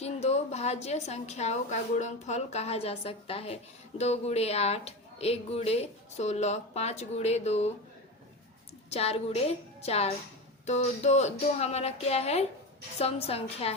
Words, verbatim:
किन दो भाज्य संख्याओं का गुणनफल कहा जा सकता है? दो गुणे आठ, एक गुणे सोलह, पाँच गुणे दो, चार गुणे चार। तो दो दो हमारा क्या है? सम संख्या